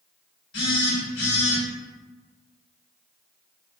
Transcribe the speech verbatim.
(no speech)